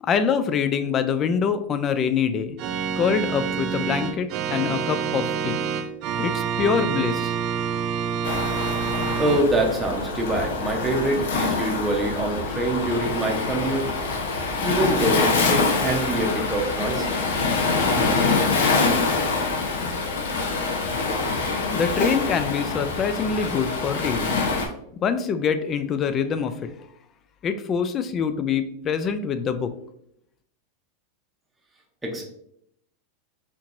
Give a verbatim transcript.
I love reading by the window on a rainy day, curled up with a blanket and a cup of tea. It's pure bliss. Oh, that sounds divine. My favorite is usually on the train during my commute, even though it can be a bit of noisy. The train can be surprisingly good for reading. Once you get into the rhythm of it, it forces you to be present with the book. Ex-